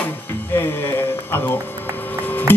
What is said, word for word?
えー、あの